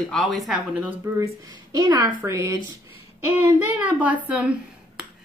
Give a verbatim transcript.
We always have one of those breweries in our fridge. And then I bought some